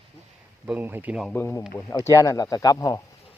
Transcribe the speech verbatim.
เบิ้งให้พี่น้องเบิ้งมุมบนเอาแจ้นั่นแหละกระกับห่อ